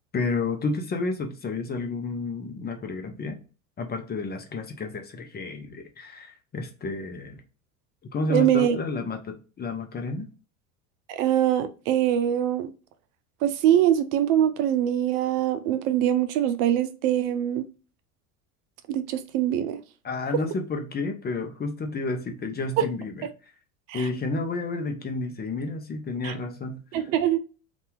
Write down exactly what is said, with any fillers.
Pero, ¿tú te sabes o te sabías alguna coreografía? Aparte de las clásicas de Aserejé y de, este, ¿cómo se llama El esta otra? merengue. La mata, la Macarena. Ah, eh, pues sí, en su tiempo me aprendía, me aprendía mucho los bailes de, mm, de Justin Bieber. Ah, no sé por qué, pero justo te iba a decir de Justin Bieber. Y dije, no, voy a ver de quién dice. Y mira, sí, tenía razón.